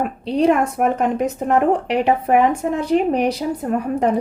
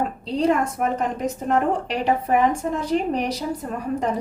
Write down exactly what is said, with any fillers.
ఈ రాశి వాళ్ళు కనిపిస్తున్నారు. ఎయిట్ ఆఫ్ ఫ్యాన్స్ ఎనర్జీ, మేషం, సింహం, ధనుసు.